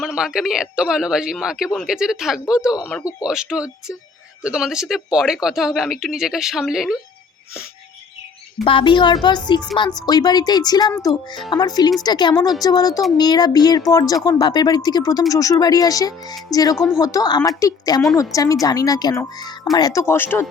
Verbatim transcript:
আমার মাকে আমি এত ভালোবাসি, মাকে বোনকে ছেড়ে থাকবো তো আমার খুব কষ্ট হচ্ছে। তো তোমাদের সাথে পরে কথা হবে, আমি একটু নিজেকে সামলে নিই। বাবি হওয়ার পর সিক্স মান্থস ওই বাড়িতেই ছিলাম, তো আমার ফিলিংসটা কেমন হচ্ছে বলো তো। মেয়েরা বিয়ের পর যখন বাপের বাড়ি থেকে প্রথম শ্বশুর বাড়ি আসে যেরকম হতো আমার ঠিক তেমন হচ্ছে, আমি জানি না কেন আমার এত কষ্ট হচ্ছে।